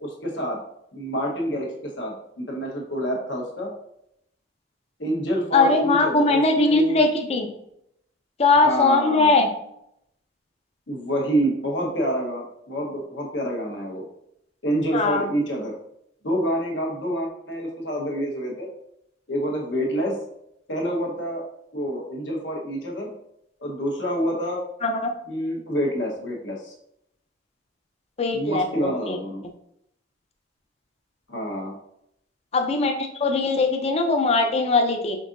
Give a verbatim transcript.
उसके साथ Martin Garrix के साथ इंटरनेशनल कोलैब था उसका एंजल। अरे हाँ वो मैंने रील्स देखी थी, क्या सॉन्ग है वही, बहुत प्यारा गा, बहुत बहुत प्यारा गाना है वो एंजल फॉर ईच अदर। दो गाने गा दो गाने उसके साथ रिलीज हुए थे, एक हुआ था वेटलेस, पहला हुआ था वो एंजल फॉर ईच अदर और दूसरा हुआ था वेटलेस वेटलेस वेटलेस। हाँ अभी मैंने जो रील देखी थी ना वो मार्टिन वाली थी,